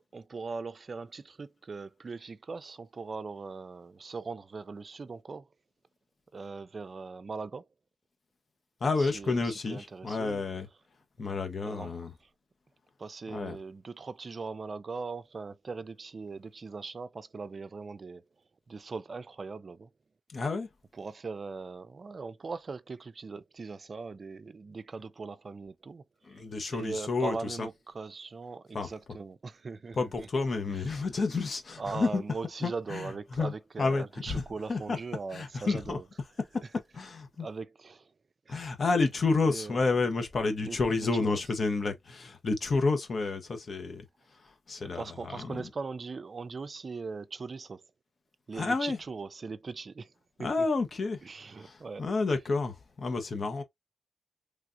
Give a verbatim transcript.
On pourra alors faire un petit truc euh, plus efficace. On pourra alors euh, se rendre vers le sud encore, euh, vers euh, Malaga, Ah ouais, je si, connais si t'es aussi. intéressé. Ouais, Malaga. Voilà. euh, Passer Ouais. euh, deux, trois petits jours à Malaga, enfin faire des petits, des petits achats, parce que là-bas, il y a vraiment des, des soldes incroyables là-bas. Ah ouais? On pourra faire, euh, ouais, on pourra faire quelques petits, petits achats, des, des cadeaux pour la famille et tout. Des Et euh, par chorizos et la tout même ça. occasion, Enfin, pas, exactement. pas pour toi, mais, mais peut-être plus. Ah, moi aussi j'adore, avec, avec Ah euh, ouais? un peu de chocolat fondu, ah, ça Non. j'adore. Avec, Ah, les churros. et, euh, Ouais, ouais, moi je parlais du les, les chorizo. Non, je churros. faisais une blague. Les churros, ouais, ça c'est. C'est la. Parce qu'en parce qu'en Espagne, on dit, on dit aussi euh, chorizos. Les, les Ah petits ouais? churros, c'est les petits. Ah, ok. Ouais. Ah, d'accord. Ah, bah c'est marrant.